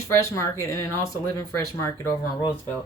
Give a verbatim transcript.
Fresh Market and then also live in Fresh Market over on Roosevelt.